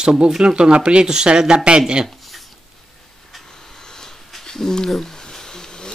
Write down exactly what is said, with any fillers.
στον Μπούφλο τον Απρίλιο του σαράντα πέντε. Mm.